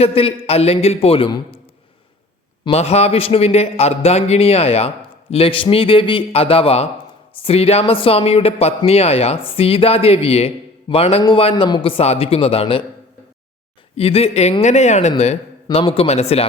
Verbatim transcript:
ത്തിൽ അല്ലെങ്കിൽ പോലും മഹാവിഷ്ണുവിൻ്റെ അർദ്ധാംഗിണിയായ ലക്ഷ്മി ദേവി അഥവാ ശ്രീരാമസ്വാമിയുടെ പത്നിയായ സീതാദേവിയെ വണങ്ങുവാൻ നമുക്ക് സാധിക്കുന്നതാണ്. ഇത് എങ്ങനെയാണെന്ന് നമുക്ക് മനസ്സിലാക്കാം.